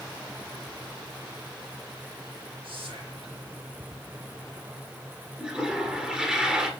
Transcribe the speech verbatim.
Send.